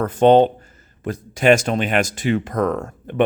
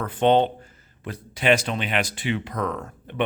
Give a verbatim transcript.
per fault, with test only has two per. But